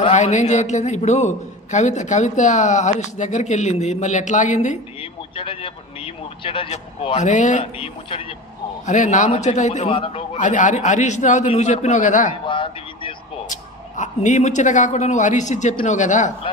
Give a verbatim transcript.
ఆయన ఏం చేయట్లేదు. ఇప్పుడు కవిత కవిత హరీష్ దగ్గరికి వెళ్ళింది, మళ్ళీ ఎట్లా ఆగింది? అరే అరే నా ముచ్చట అయితే అది హరీష్ రావు నువ్వు చెప్పినావు కదా, నీ ముచ్చట కాకుండా నువ్వు హరీష్ చెప్పినావు కదా.